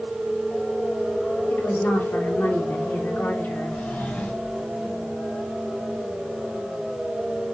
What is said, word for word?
It was not for her money that he had regarded her.